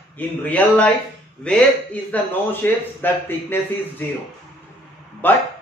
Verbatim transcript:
In real life, where is the no shapes, that thickness is zero. But